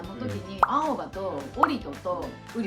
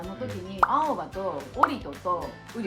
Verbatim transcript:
その時に青葉とオリトとウリ